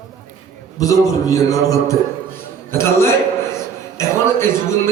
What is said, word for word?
বুঝুন করবি না করতে তাহলে এখন এই যুগের